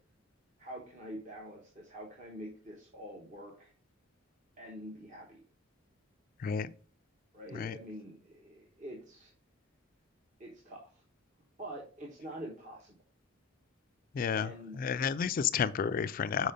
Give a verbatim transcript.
how can I balance this? How can I make this all work and be happy? Right. Right. Right. I mean, it's it's tough, but it's not impossible. Yeah. And At least it's temporary for now.